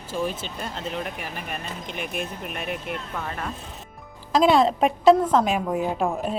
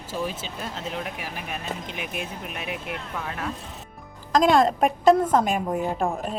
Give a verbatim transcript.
ചോദിച്ചിട്ട് അതിലൂടെ കയറണം. കാരണം എനിക്ക് ലഗേജ് പിള്ളേരെയൊക്കെ ആയിട്ട് പാടാം. അങ്ങനെ പെട്ടെന്ന് സമയം പോയി കേട്ടോ.